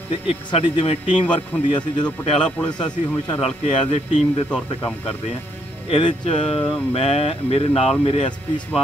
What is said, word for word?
ਤੇ ਇੱਕ ਸਾਡੀ ਜਿਵੇਂ ਟੀਮ ਵਰਕ ਹੁੰਦੀ ਹੈ, ਅਸੀਂ ਜਦੋਂ ਪਟਿਆਲਾ ਪੁਲਿਸ ਅਸੀਂ ਹਮੇਸ਼ਾ ਰਲ ਕੇ ਐਜ਼ ਏ ਟੀਮ ਦੇ ਤੌਰ ਤੇ ਕੰਮ ਕਰਦੇ ਹਾਂ। ਇਹਦੇ 'ਚ ਮੈਂ ਮੇਰੇ ਨਾਲ ਮੇਰੇ ਐਸ ਪੀ ਸਾਹਿਬਾਨ